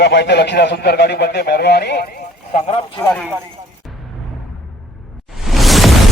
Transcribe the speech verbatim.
लक्षात सुंदर गाडी मध्ये मेहरवा आणि संग्रामची गाडी